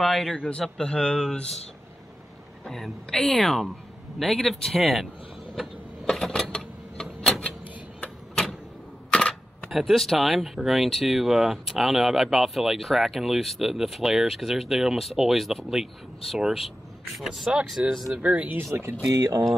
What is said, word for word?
Spider goes up the hose, and bam! Negative ten. At this time, we're going to, uh, I don't know, I, I about feel like cracking loose the, the flares because they're, they're almost always the leak source. What sucks is it very easily could be on